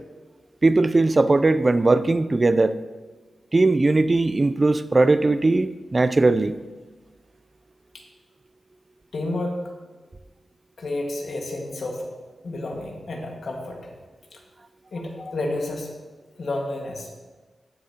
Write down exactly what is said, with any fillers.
People feel supported when working together. Team unity improves productivity naturally. Teamwork creates a sense of belonging and comfort. It reduces loneliness.